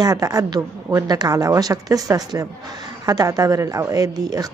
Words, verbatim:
فيها تقدم وإنك على وشك تستسلم، هتعتبر الأوقات دي